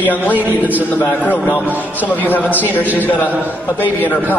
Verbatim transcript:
young lady that's in the back room. Now, some of you haven't seen her. She's got a, a baby in her pocket.